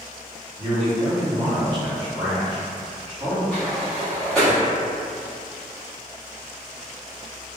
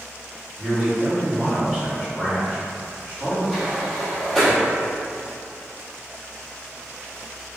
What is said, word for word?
Nearly every one of us has branch, starting